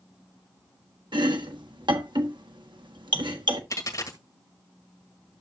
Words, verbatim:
(no speech)